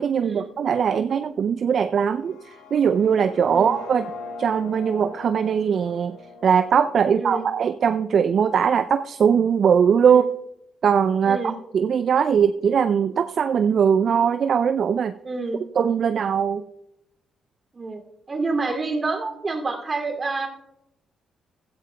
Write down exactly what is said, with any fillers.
Cái nhân vật có thể là em thấy nó cũng chưa đạt lắm. Ví dụ như là chỗ, ơ, trong, ơ, nhân vật Hermione nè, là tóc là yêu cầu Ừm. phải trong truyện mô tả là tóc xù bự luôn, còn, ờ, tóc Ừm. diễn viên đó thì chỉ là tóc xoăn bình thường thôi chứ đâu đến nỗi mà Ừm. tung lên đầu. Ừm, ê, nhưng mà riêng đối với nhân vật Harry, a